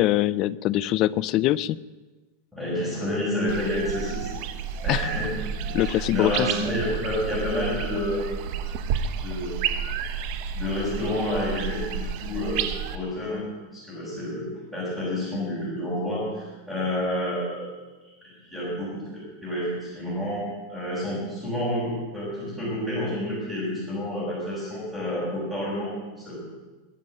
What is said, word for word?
Heu, y a tu as des choses à conseiller aussi? Ouais, Gastronomix avec la galette saucisse. Le classique Non, breton? sinon il y a pas il y a pas mal de de de restaurants à la galette du coup, heu, bretonne, parce que, bah, c'est le la tradition du de l'endroit. Heu, il y a beaucoup de crêperies, ouais, effectivement. Heu, elles sont souvent regroup heu, toutes regroupées dans une rue qui est justement, heu, adjacente à au parlement, donc ça